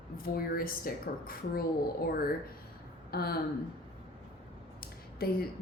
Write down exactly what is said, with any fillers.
voyeuristic or cruel, or um, they